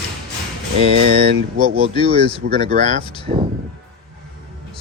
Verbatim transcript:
And what we'll do is we're going to graft